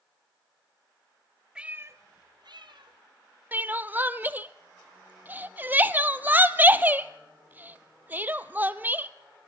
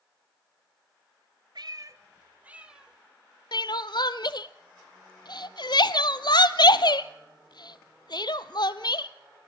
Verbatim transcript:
They don't love me. They don't love me. They don't love me.